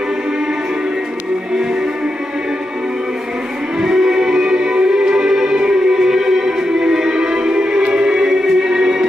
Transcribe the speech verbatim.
(no speech)